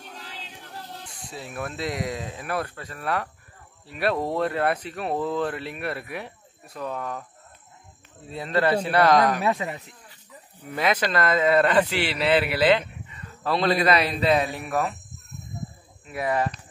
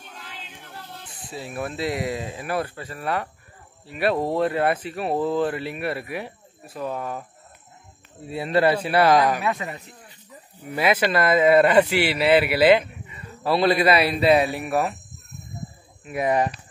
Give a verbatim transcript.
இங்கே வந்து என்ன ஒரு ஸ்பெஷல்னால் இங்கே ஒவ்வொரு ராசிக்கும் ஒவ்வொரு லிங்கம் இருக்குது. ஸோ இது எந்த ராசினா மேஷ ராசி. மேஷ ராசி நேயர்களே அவங்களுக்கு தான் இந்த லிங்கம். இங்கே